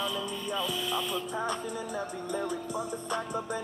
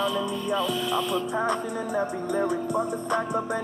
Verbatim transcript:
me out. I put passion in every lyric, fuck the sack up and